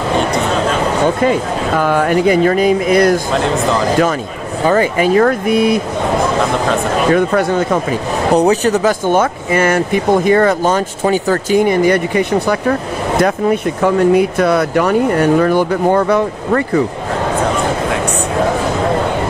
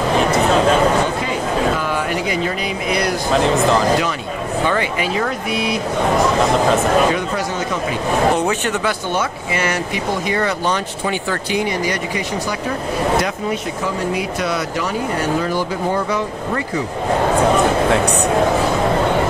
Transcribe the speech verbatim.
Okay, uh, and again, your name is? My name is Donnie. Donnie. All right, and you're the? I'm the president. You're the president of the company. Well, wish you the best of luck, and people here at Launch twenty thirteen in the education sector definitely should come and meet uh, Donnie and learn a little bit more about Reiku. Sounds good. Thanks.